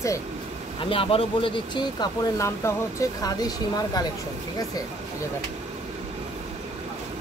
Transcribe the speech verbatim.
আমি আবারও বলে দিচ্ছি, কাপড়ের নামটা হচ্ছে খাদি সীমার কালেকশন, ঠিক আছে।